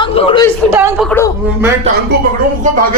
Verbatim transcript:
टांग पकड़ो, इसकी टांग पकड़ो। मैं टांग को पकड़ूं, मुझको भागे